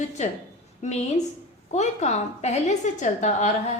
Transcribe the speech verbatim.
future means कोई काम पहले से चलता आ रहा है